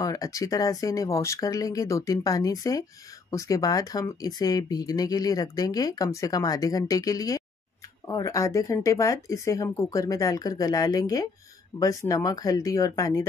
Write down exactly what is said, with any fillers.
और अच्छी तरह से इन्हें वॉश कर लेंगे दो तीन पानी से। उसके बाद हम इसे भीगने के लिए रख देंगे कम से कम आधे घंटे के लिए, और आधे घंटे बाद इसे हम कुकर में डालकर गला लेंगे। बस नमक, हल्दी और पानी